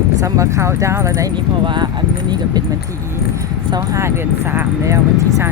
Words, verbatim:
สำหรับข่าวเจ้าแล้วได้นี่เพราะว่าอันนี้ก็เป็นวันที่ยี่สิบห้าเดือนสามแล้ววันที่